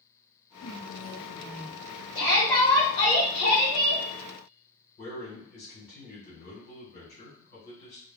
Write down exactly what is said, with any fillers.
ten dollars? Are you kidding me? Wherein is continued the notable adventure of the dis-